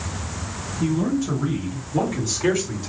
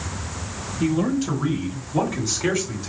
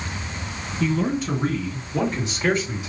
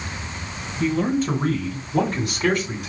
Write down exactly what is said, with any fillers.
He learned to read, one can scarcely